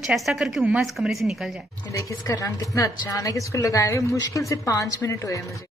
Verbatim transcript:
ऐसा करके उमा इस कमरे से निकल जाए। देखिए इसका रंग कितना अच्छा है, हालांकि इसको लगाए हुए मुश्किल से पांच मिनट हुए मुझे।